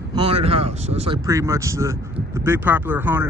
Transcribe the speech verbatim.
haunted house. So that's like pretty much the, the big popular haunted